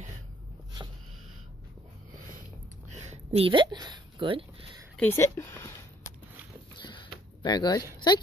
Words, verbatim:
Leave it. Good. Okay, sit. Very good. Thank you.